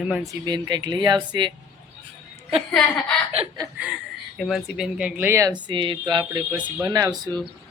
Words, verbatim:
હેમાંસી બેન કંઈક લઈ આવશે હેમાંસી બેન કંઈક લઈ આવશે તો આપણે પછી બનાવશું